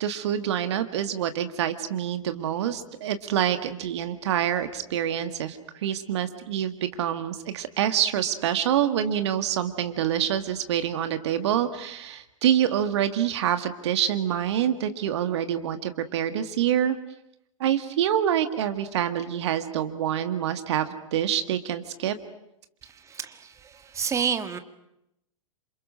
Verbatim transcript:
The food lineup is what excites me the most. It's like the entire experience of Christmas Eve becomes ex- extra special when you know something delicious is waiting on the table. Do you already have a dish in mind that you already want to prepare this year? I feel like every family has the one must have dish they can skip. Same.